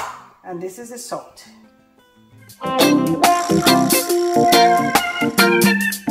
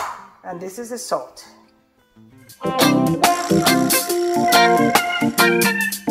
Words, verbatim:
And this is the salt.